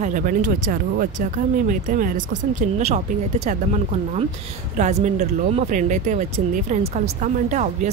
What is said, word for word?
హైదరాబాద్ నుంచి వచ్చారు. వచ్చాక మేమైతే మ్యారేజ్ కోసం చిన్న షాపింగ్ అయితే చేద్దాం అనుకున్నాం రాజమండ్రిలో. మా ఫ్రెండ్ అయితే వచ్చింది, ఫ్రెండ్స్ కలుస్తామంటే ఆబ్వియస్